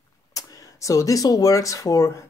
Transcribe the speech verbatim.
So this all works for